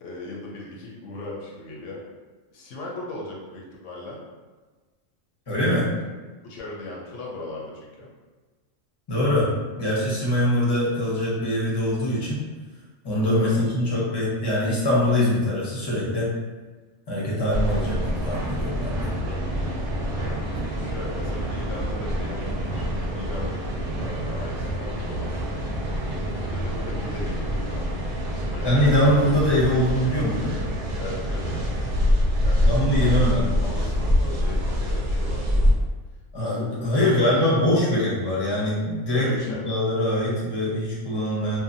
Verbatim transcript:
Ee, yılda bir iki uğrarmış gibi geliyor. Simay burada olacak büyük ihtimalle. Öyle mi? Bu çevrede yani Tuna buralarda çünkü. Doğru. Gerçi Simay'ın burada kalacak bir evi de olduğu için onu dönmesi için çok bir... Yani İstanbul'da İzmit arası sürekli hareket halinde olacak. Tahmin ediyorum ben de. Ben Nidan'ın burada da evi olduğunu biliyor musun? Ben bunu yemem. Hayır, galiba boş bir ev var yani direkt dağlara ait ve hiç kullanılmayan